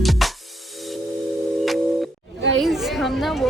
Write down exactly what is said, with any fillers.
guys हम ना वो